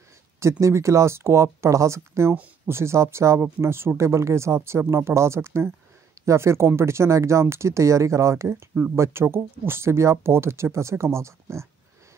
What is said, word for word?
जितनी भी क्लास को आप पढ़ा सकते हो उस हिसाब से आप अपना सूटेबल के हिसाब से अपना पढ़ा सकते हैं, या फिर कंपटीशन एग्ज़ाम्स की तैयारी करा के बच्चों को, उससे भी आप बहुत अच्छे पैसे कमा सकते हैं।